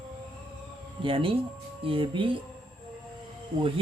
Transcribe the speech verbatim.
यानी ये भी वही